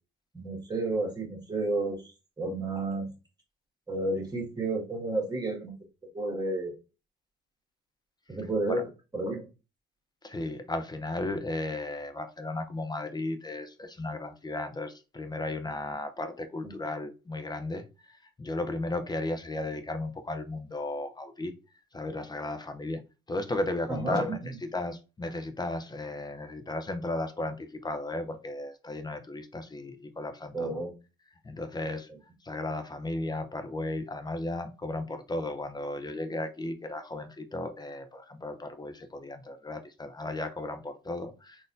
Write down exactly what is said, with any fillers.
museos, así, museos, zonas, eh, edificios, cosas así que no sé si se puede, si se puede ver Bueno, por allí. sí, al final eh, Barcelona como Madrid es, es una gran ciudad, entonces primero hay una parte cultural muy grande. Yo lo primero que haría sería dedicarme un poco al mundo Gaudí, ¿sabes? La Sagrada Familia. Todo esto que te voy a Ah, contar vale, sí. necesitas, necesitas, eh, necesitarás entradas por anticipado, ¿eh? Porque está lleno de turistas y, y colapsan todo. Ojo, Entonces, Sagrada Familia, Park Güell, además ya cobran por todo. Cuando yo llegué aquí, que era jovencito, eh, por ejemplo, al Park Güell se podía entrar gratis, tal. Ahora ya cobran por todo.